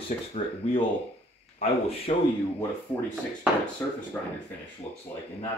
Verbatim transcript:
forty-six grit wheel, I will show you what a forty-six grit surface grinder finish looks like, and not